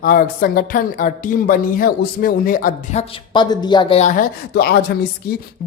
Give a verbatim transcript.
संगठन टीम बनी है उसमें उन्हें अध्यक्ष पद दिया गया है। तो आज हम इसकी